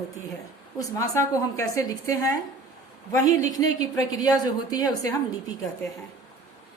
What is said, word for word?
होती है। उस भाषा को हम कैसे लिखते हैं, वही लिखने की प्रक्रिया जो होती है उसे हम लिपि कहते हैं।